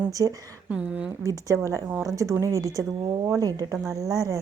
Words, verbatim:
Orange വിരിച്ച പോലെ, orange തുണി വിരിച്ചതുപോലെ ഉണ്ട് കേട്ടോ. നല്ല രസം.